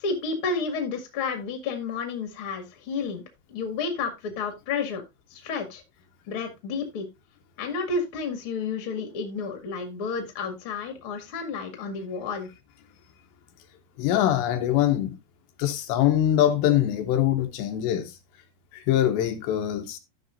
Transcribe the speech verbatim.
See, people even describe weekend mornings as healing. You wake up without pressure, stretch, breathe deeply, and notice things you usually ignore, like birds outside or sunlight on the wall. Yeah, and even the sound of the neighborhood changes. Fewer vehicles,